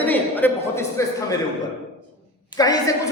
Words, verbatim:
नहीं, अरे बहुत स्ट्रेस था मेरे ऊपर, कहीं से कुछ